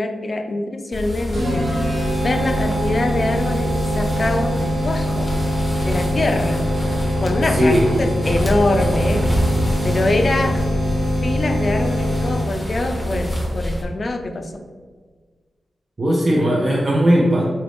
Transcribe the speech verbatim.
Mira, impresionante ver la cantidad de árboles sacados debajo de la tierra, con unas raíces sí. enormes, pero era filas de árboles todos volteados por el, por el tornado que pasó. Uh, sí, es muy impactante.